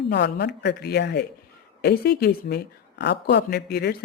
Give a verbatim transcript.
Normal प्रक्रिया है। ऐसे केस में आपको अपने पीरियड्स